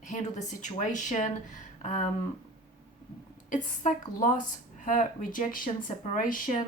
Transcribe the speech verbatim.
handle the situation. Um, it's like loss, hurt, rejection, separation.